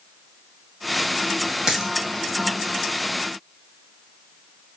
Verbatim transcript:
(no speech)